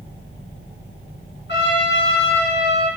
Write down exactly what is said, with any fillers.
(no speech)